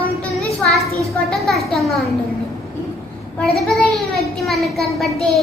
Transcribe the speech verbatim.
ఉంటుంది, శ్వాస తీసుకోవటం కష్టంగా ఉంటుంది. వడదెబ్బ తగిలిన వ్యక్తి మనకు కనపడితే